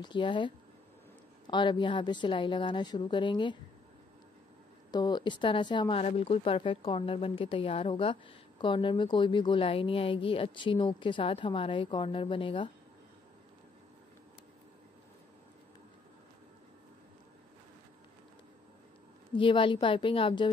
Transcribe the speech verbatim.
किया है और अब यहाँ पे सिलाई लगाना शुरू करेंगे। तो इस तरह से हमारा बिल्कुल परफेक्ट कॉर्नर बन के तैयार होगा। कॉर्नर में कोई भी गोलाई नहीं आएगी, अच्छी नोक के साथ हमारा ये कॉर्नर बनेगा। ये वाली पाइपिंग आप जब